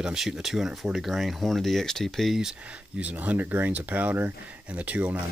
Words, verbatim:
I'm shooting the two hundred forty grain Hornady X T Ps using one hundred grains of powder and the two oh nine